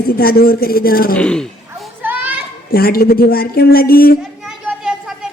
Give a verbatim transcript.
સીધા દોર કરી દો. આટલી બધી વાર કેમ લાગી?